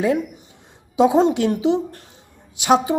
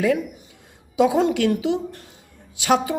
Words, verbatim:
তখন কিন্তু ছাত্র